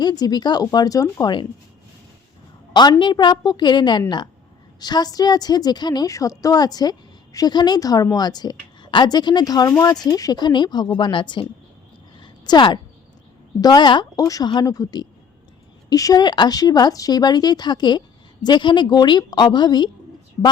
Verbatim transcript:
জীবিকা উপার্জন করেন। অন্যের প্রাপ্য কেড়ে নেন না। শাস্ত্রে আছে, যেখানে সত্য আছে সেখানেই ধর্ম আছে, আর যেখানে ধর্ম আছে সেখানেই ভগবান আছেন। চার, দয়া ও সহানুভূতি। ঈশ্বরের আশীর্বাদ সেই বাড়িতেই থাকে যেখানে গরিব, অভাবী